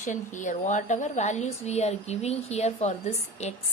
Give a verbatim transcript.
here. Whatever values we are giving here for this x